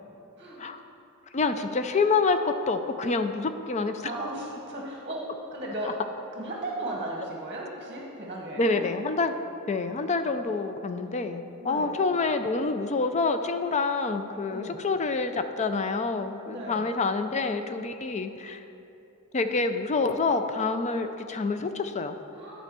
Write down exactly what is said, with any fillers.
그냥 진짜 실망할 것도 없고 그냥 무섭기만 했어요. 아 진짜. 어 근데 몇 그 한 달 동안 다녀오신 거예요 혹시 배낭여행을? 네네네. 한 달 네 한 달 정도 갔는데 아 네. 처음에 너무 무서워서 친구랑 그 네. 숙소를 잡잖아요. 그 네. 방을 자는데 둘 이 되게 무서워서 밤을 이렇게 잠을 설쳤어요.